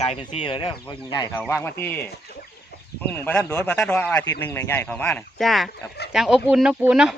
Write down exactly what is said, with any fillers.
กลายเป็นซี่เลยเนี่ยว่าใหญ่เขาว่างวันที่มึงหนึ่งประทันโดนประทันโดนอาทิตย์หนึ่งในใหญ่เขามาเลยจ้าจังอบอุ่นเนาะปูเนาะ